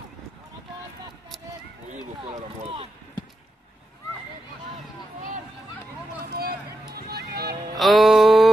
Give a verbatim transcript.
Hívjuk fel a molot. Oh!